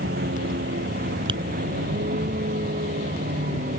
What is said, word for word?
(no speech)